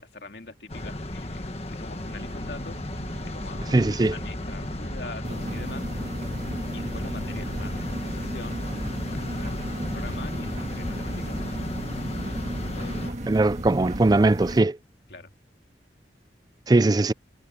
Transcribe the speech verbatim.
las herramientas típicas de cómo se analizan datos, de cómo sí, sí, sí. administran sus datos y demás, y bueno, materias más de construcción, programar y materias matemáticas. Tener como el fundamento, sí. Claro. Sí, sí, sí, sí.